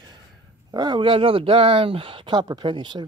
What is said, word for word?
All right, we got another dime copper penny. So